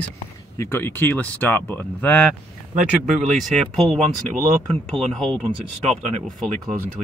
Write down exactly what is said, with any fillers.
You've got your keyless start button there. Electric boot release here, pull once and it will open, pull and hold once it's stopped, and it will fully close until